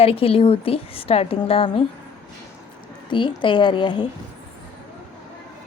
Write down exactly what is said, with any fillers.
तयारी केली होती स्टार्टिंगला आम्ही, ती तयारी आहे.